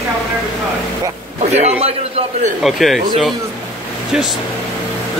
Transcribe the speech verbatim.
Okay, how am I gonna drop it in? Okay, so just